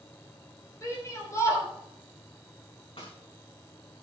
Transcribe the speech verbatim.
Leave me alone!